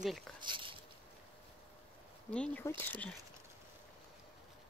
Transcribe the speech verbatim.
Зелька. Не, не хочешь уже?